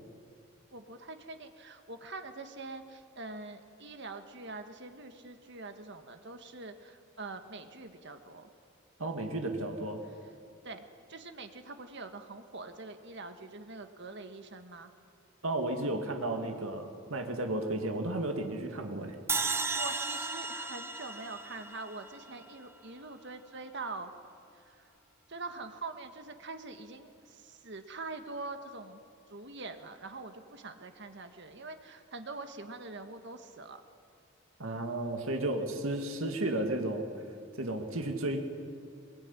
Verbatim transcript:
我不太确定，我看的这些嗯医疗剧啊，这些律师剧啊这种的，都是呃美剧比较多。哦，美剧的比较多。对，就是美剧它不是有一个很火的这个医疗剧，就是那个格雷医生吗？哦，我一直有看到那个麦菲在给我推荐，我都还没有点进去看过哎。我其实很久没有看它，我之前一路一路追追到追到很后面，就是开始已经死太多这种主演了，然后我就不想再看下去了，因为很多我喜欢的人物都死了。啊，所以就失失去了这种这种继续追